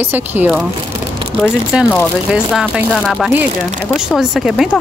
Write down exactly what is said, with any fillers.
Esse aqui, ó, dois e dezenove. Às vezes dá pra enganar a barriga. É gostoso, isso aqui é bem torrado.